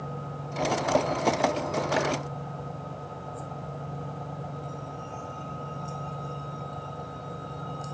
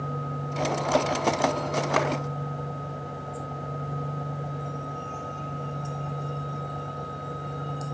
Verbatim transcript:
(no speech)